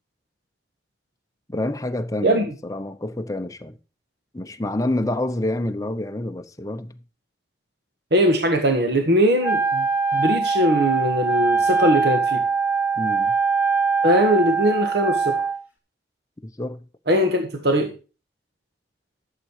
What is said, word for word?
ابراهيم حاجة يا تانية يعني، ابني. الصراحة موقفه تاني شوية. مش معناه ان ده عذر يعمل اللي هو بيعمله، بس برضه. هي مش حاجه تانية، الاتنين بريتش من الثقه اللي كانت فيكم. مم. فاهم؟ الاتنين خانوا الثقه بالظبط. ايا كانت الطريقه.